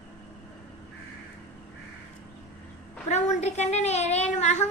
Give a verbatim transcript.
அப்புறம் உன்றிக்கண்ட நேரேனுமாக